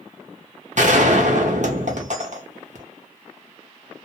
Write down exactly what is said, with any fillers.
(no speech)